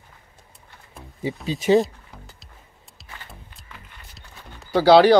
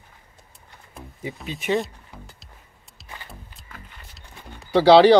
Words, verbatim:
ये पीछे तो गाड़ी